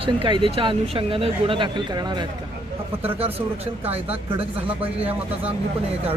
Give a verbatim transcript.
कायद्याच्या अनुषंगाने गुन्हा दाखल करणार आहेत का? हा पत्रकार संरक्षण कायदा कडक झाला पाहिजे या मताचा आम्ही पण एक